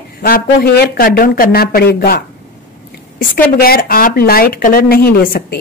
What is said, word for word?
तो आपको hair cut down करना पड़ेगा। इसके बगैर आप लाइट कलर नहीं ले सकते।